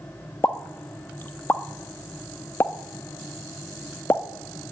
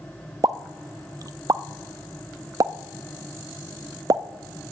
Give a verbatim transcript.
(no speech)